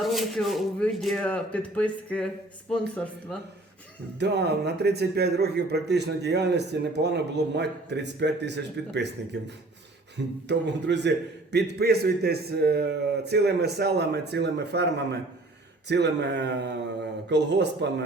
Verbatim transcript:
Подарунки у виді підписки спонсорства. Да, на тридцять п'ять років практичної діяльності непогано було б мати тридцять п'ять тисяч підписників. Тому, друзі, підписуйтесь цілими селами, цілими фермами, цілими колгоспами.